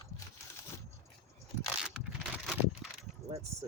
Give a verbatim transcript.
Let's see.